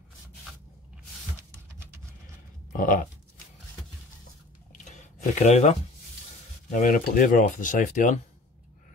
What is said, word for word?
like that. Flick it over. Now we're going to put the other half of the safety on.